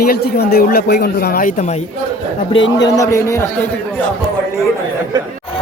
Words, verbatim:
நிகழ்ச்சிக்கு வந்து உள்ளே போய் கொண்டிருக்காங்க ஆயத்தமாகி. அப்படியே இங்கேருந்து அப்படியே நேராக ஸ்டேஜுக்கு